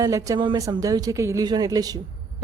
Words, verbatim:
લેક્ચરમાં મેં સમજાવ્યું છે કે ઇલ્યુઝન એટલે શું.